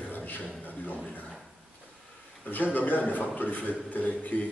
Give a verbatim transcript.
della vicenda di Don Milani. La vicenda Milani mi ha fatto riflettere che